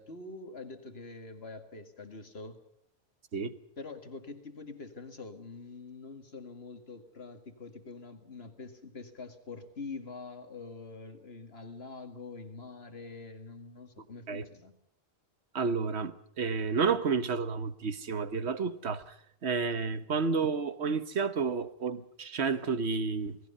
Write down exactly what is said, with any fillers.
tu hai detto che vai a pesca, giusto? Sì. Però tipo che tipo di pesca? Non so, mm, non sono molto pratico, tipo è una, una pes- pesca sportiva, eh, in- al lago, in mare, non, non so come Ok. funziona. Allora, eh, non ho cominciato da moltissimo a dirla tutta. Eh, quando ho iniziato ho scelto di